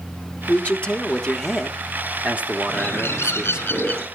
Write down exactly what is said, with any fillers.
Use your tail with your head, asked the water rat, the sweetest bird.